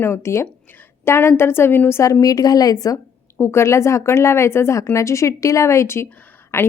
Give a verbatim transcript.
नव्हती आहे। त्यानंतर चवीनुसार मीठ घालायचं, कुकरला झाकण लावायचं, झाकणाची शिट्टी लावायची आणि